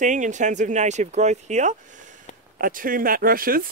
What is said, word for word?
seeing in terms of native growth here are two mat rushes.